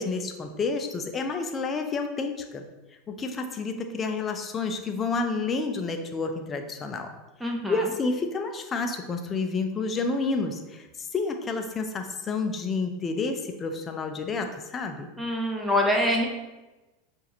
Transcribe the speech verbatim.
nesses contextos é mais leve e autêntica, o que facilita criar relações que vão além do networking tradicional. E Uhum. assim fica mais fácil construir vínculos genuínos, sem aquela sensação de interesse profissional direto, sabe? Hum, olha, é